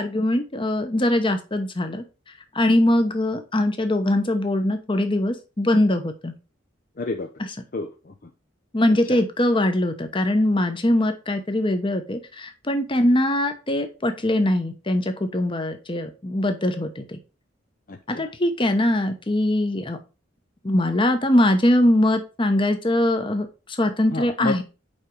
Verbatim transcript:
Argument अ, जरा जास्तच झालं आणि मग अ, आमच्या दोघांचं बोलणं थोडे दिवस बंद होतं, अरे बापरे! असं. हो, हो, हो. म्हणजे ते अच्छा. इतकं वाढलं होतं कारण माझे मत काहीतरी वेगळे होते, पण त्यांना ते पटले नाही. त्यांच्या कुटुंबाचे बद्दल होते ते. आता अच्छा. ठीक आहे ना, की अ, मला आता माझे मत सांगायचं अ, हां, स्वातंत्र्य मग आहे.